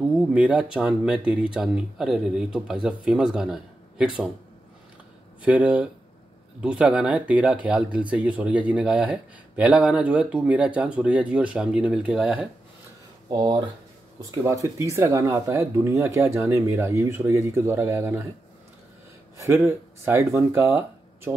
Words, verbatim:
तू मेरा चांद मैं तेरी चांदनी, अरे अरे ये तो भाई साहब फेमस गाना है, हिट सॉन्ग। फिर दूसरा गाना है तेरा ख्याल दिल से, ये सुरैया जी ने गाया है। पहला गाना जो है तू मेरा चांद, सुरैया जी और श्याम जी ने मिलकर गाया है। और उसके बाद फिर तीसरा गाना आता है दुनिया क्या जाने मेरा, ये भी सुरैया जी के द्वारा गाया गाना है। फिर साइड वन का